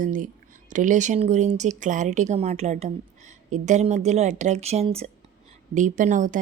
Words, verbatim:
Relation గురించి క్లారిటీగా మాట్లాడటం, ఇద్దరి మధ్యలో అట్రాక్షన్స్ డీపెన్ అవుతాయి.